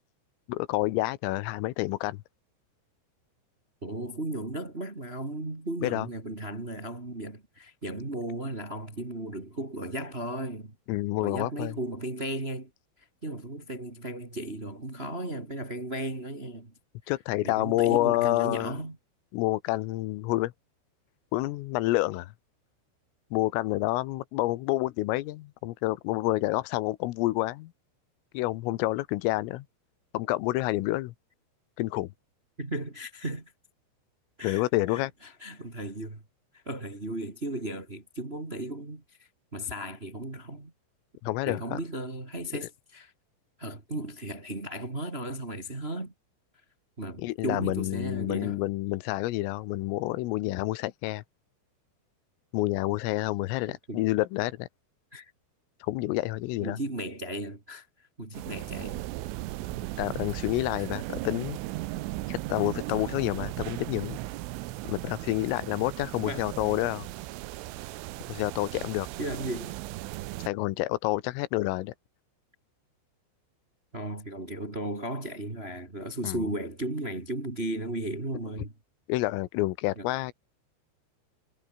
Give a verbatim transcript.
Bữa coi giá trời hai mấy tiền một canh. Ủa, Phú Nhuận đất mắc mà ông. Phú Biết Nhuận đâu. này, Bình Thạnh này ông dẫn, dẫn mua á, là ông chỉ mua được khúc Gò Vấp thôi. Ừ, mua Gò Gò Vấp Vấp mấy thôi. khu mà ven ven nha, chứ mà phải phan phan ven chị rồi cũng khó nha, phải là ven ven nữa nha. Trước thầy Thì tao cũng tuyển mua, canh nhỏ nhỏ. mua canh hui Nguyễn Văn Lượng à, mua canh rồi đó mất bốn bốn bốn triệu mấy chứ. Ông kêu ông vừa trả góp xong ông, ông vui quá, cái ông không cho lớp kiểm tra nữa, ông cộng mỗi đứa hai điểm rưỡi luôn, kinh khủng. Người có tiền quá khác. Ông thầy vui, ông thầy vui vậy chứ bây giờ thì chứng bốn tỷ cũng mà xài thì không không Không hết thì được không đó. biết ờ, thấy sẽ ờ, thì hiện tại không hết đâu, sau này sẽ hết, mà Nghĩ chung là thì mình tôi sẽ vậy đó. mình mình mình xài có gì đâu, mình mua mua nhà mua xe, mua nhà mua xe thôi mình hết rồi đấy, đi du lịch đấy rồi đấy, cũng nhiều vậy thôi chứ cái gì Một đó. chiếc mẹt chạy à. Một chiếc mẹt chạy. Tao đang suy nghĩ lại và tao tính chắc tao mua tao mua số nhiều mà tao cũng tính nhiều, mình đang suy nghĩ lại là mốt chắc không mua xe ô tô nữa đâu, mua xe ô tô chạy không được, Chứ làm gì. Sài Gòn chạy ô tô chắc hết nửa đời đấy. Ờ, thì còn chạy ô tô khó chạy và lỡ xui xui Ừ. quẹt trúng này trúng kia nó nguy hiểm lắm ông ơi. Ý là đường kẹt Rồi, quá,